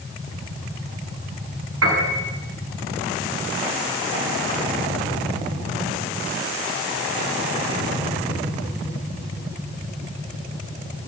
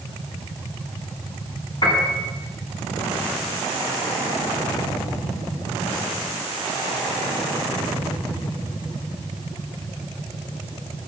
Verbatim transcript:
(no speech)